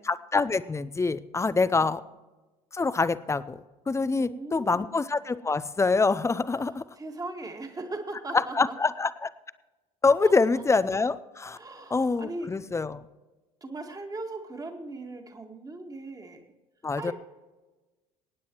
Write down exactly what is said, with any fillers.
답답했는지 아 내가 숙소로 가겠다고. 그러더니 또 음. 망고 사들고 왔어요. 세상에. 너무 재밌지 않아요? 어 아니 그랬어요. 정말 살면서 그런 일을 겪는 게 맞아 아니